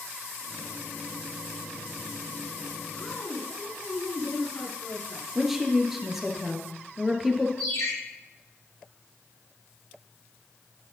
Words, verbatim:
When she reached Mistletoe, there were people